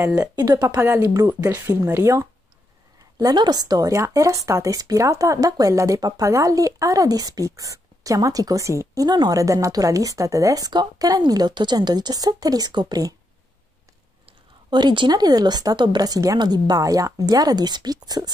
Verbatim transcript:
I due pappagalli blu del film Rio? La loro storia era stata ispirata da quella dei pappagalli Ara-di-Spix, chiamati così in onore del naturalista tedesco che nel milleottocentodiciassette li scoprì. Originari dello stato brasiliano di Bahia, gli Ara-di-Spix